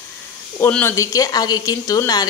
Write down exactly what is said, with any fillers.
অন্যদিকে আগে কিন্তু নারী